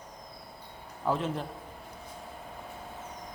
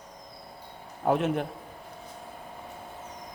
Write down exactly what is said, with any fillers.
આવજો ને જરા.